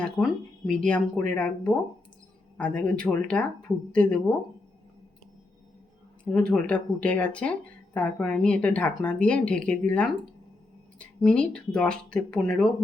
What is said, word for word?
এখন মিডিয়াম করে রাখবো আর দেখো ঝোলটা ফুটতে দেবো। দেখো ঝোলটা ফুটে গেছে, তারপর আমি এটা ঢাকনা দিয়ে ঢেকে দিলাম মিনিট দশ থেকে পনেরো